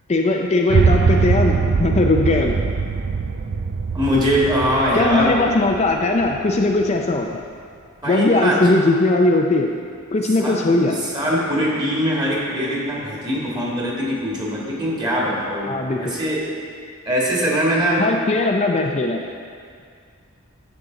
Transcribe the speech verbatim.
Table table top पे थे हम। रुक गए हम। मुझे हाँ जब हमारे यार। पास मौका आता है ना कुछ ना कुछ ऐसा होता है, जब भाई भी इतना अच्छा। आरसीबी जीतने वाली होती है कुछ इस ना साल कुछ हो ही इस जाता साल पूरे टीम में हर एक प्लेयर इतना बेहतरीन परफॉर्म कर रहे थे कि पूछो मत, लेकिन क्या बताओ। है। हाँ बिल्कुल। ऐसे ऐसे समय में ना, हर प्लेयर अपना बेस्ट दे रहा है।